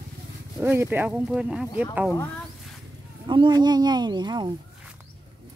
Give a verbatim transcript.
เอออย่าไปเอาของเพื่อนเอาเก็บเอาเอาหน่วยใหญ่ๆนี่เฮา